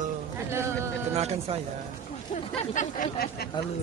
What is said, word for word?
Halo. Kenalkan saya. Halo.